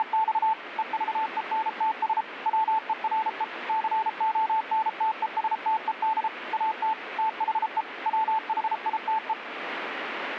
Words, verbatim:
(no speech)